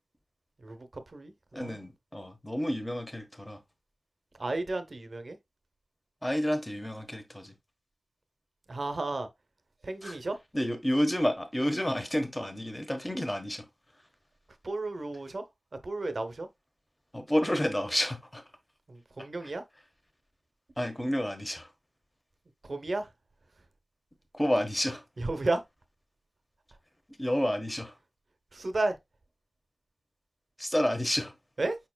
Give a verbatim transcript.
로보카폴이?는 어, 너무 유명한 캐릭터라. 아이들한테 유명해? 아이들한테 유명한 캐릭터지. 하하, 펭귄이셔? 근데 요, 요즘 아, 요즘 아이들은 또 아니긴 해. 일단 펭귄 아니셔. 뽀로로셔? 아, 뽀로로에 나오셔? 어, 뽀로로에 나오셔. 음, 공룡이야? 아니, 공룡 아니셔. 곰이야? 곰 아니셔. 여우야? 여우 아니셔. 수달? 수달 아니셔. 에?